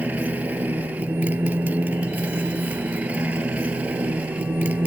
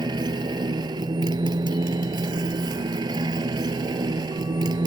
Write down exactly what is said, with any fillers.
(no speech)